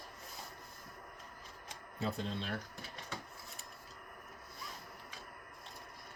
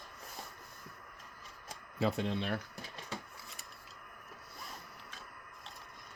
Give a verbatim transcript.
Nothing in there.